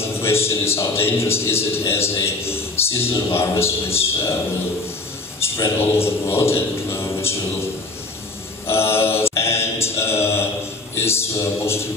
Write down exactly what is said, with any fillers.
The question is, how dangerous is it as a seasonal virus which uh, will spread all over the world and uh, which will uh, and uh, is uh, mostly